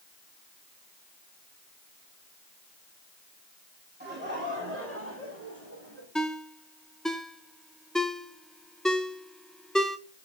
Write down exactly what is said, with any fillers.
(no speech)